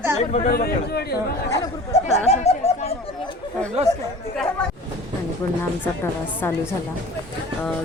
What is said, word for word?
आणि पुन्हा आमचा प्रवास चालू झाला.